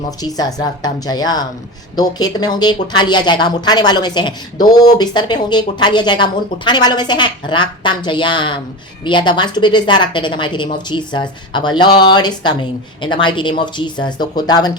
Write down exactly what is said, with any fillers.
Of Jesus रागताम Jayam. दो खेत में होंगे, एक उठा लिया जाएगा, हम उठाने वालों में से हैं। दो बिस्तर पे होंगे, एक उठा लिया जाएगा, हम उठाने वालों में से हैं। रागताम Jayam. We are the ones to be resurrected in the mighty name of Jesus. Our Lord is coming in the mighty name of Jesus. तो खुदावन